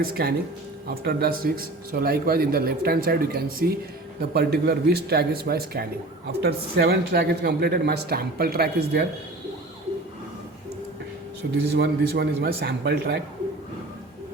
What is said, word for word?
scanning. After the six, so likewise in the left hand side you can see the particular which track is by scanning. After seven track is completed, my sample track is there. So this is one, this one is my sample track.